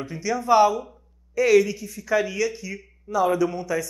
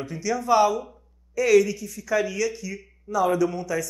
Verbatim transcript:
outro intervalo, é ele que ficaria aqui na hora de eu montar esse